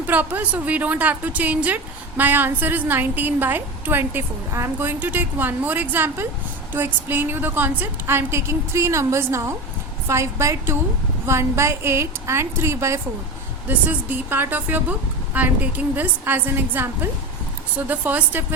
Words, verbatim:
proper, so we don't have to change it. My answer is nineteen by twenty-four. I am going to take one more example to explain you the concept. I am taking three numbers now, five by two, one by eight and three by four. This is D part of your book. I am taking this as an example. So the first step